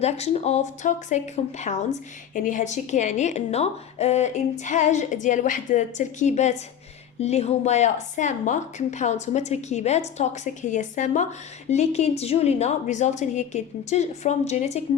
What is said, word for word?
production of toxic compounds، يعني هادشي كيعني انه انتاج ديال واحد التركيبات اللي هما سامه. compounds هما تركيبات، toxic هي سامه اللي كينتجوا لنا resulting هي كتنتج from genetic